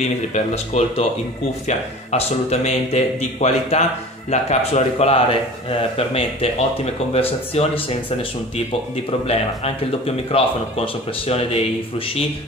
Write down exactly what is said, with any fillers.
per l'ascolto in cuffia assolutamente di qualità. La capsula auricolare eh, permette ottime conversazioni senza nessun tipo di problema. Anche il doppio microfono con soppressione dei frusci